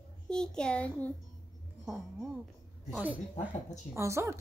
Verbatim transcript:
He goes. Ha. Azar